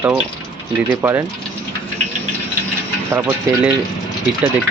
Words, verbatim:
তাও দিতে পারেন। তারপর তেলের হিটটা দেখতে